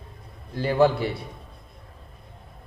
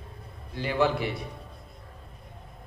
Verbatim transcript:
level gauge